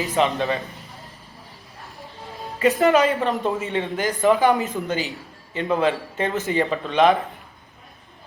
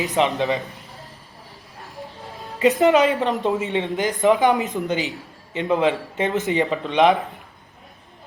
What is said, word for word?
சார்ந்தவர். கிருஷ்ணராயபுரம் தொகுதியிலிருந்து சிவகாமி சுந்தரி என்பவர் தேர்வு செய்யப்பட்டுள்ளார்.